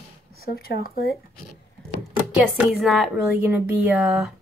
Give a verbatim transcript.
of chocolate. Guessing he's not really gonna be uh